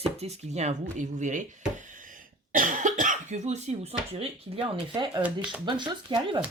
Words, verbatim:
acceptez ce qui vient à vous et vous verrez que vous aussi vous sentirez qu'il y a en effet euh, des bonnes choses qui arrivent à vous.